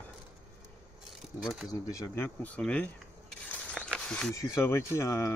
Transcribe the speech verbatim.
On voit qu'elles ont déjà bien consommé. Je me suis fabriqué un